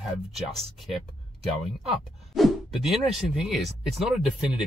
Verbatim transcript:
have just kept going up. But the interesting thing is, it's not a definitive